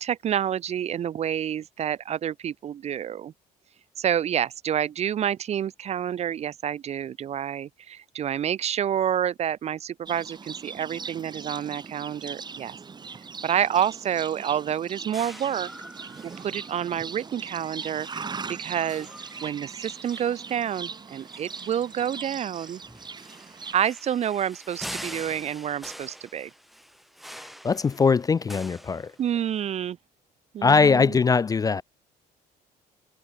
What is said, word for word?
technology in the ways that other people do. So, yes, do I do my team's calendar? Yes, I do. Do I do I make sure that my supervisor can see everything that is on that calendar? Yes. But I also, although it is more work, will put it on my written calendar because when the system goes down, and it will go down, I still know where I'm supposed to be doing and where I'm supposed to be. Well, that's some forward thinking on your part. Hmm. I I Mhm. do not do that.